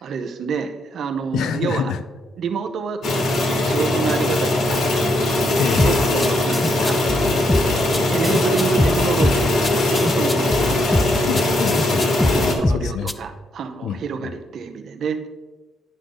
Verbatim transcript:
あれですね、あの、要はリモートワークの仕事のあり方とか、ええ、結構なんかエネルギーテクノロジーがその技術の量とかあの広がりっていう意味でね。